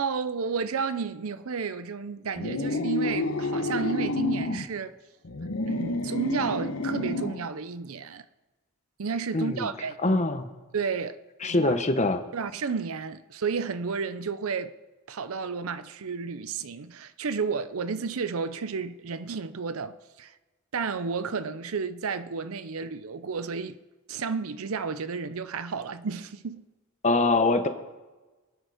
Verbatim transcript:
哦，我我知道你你会有这种感觉，就是因为好像因为今年是嗯宗教特别重要的一年，应该是宗教嗯，原因，啊，对，是的是的。是吧？圣年，所以很多人就会跑到罗马去旅行。确实我，我那次去的时候，确实人挺多的，但我可能是在国内也旅游过，所以相比之下，我觉得人就还好了。啊，我懂。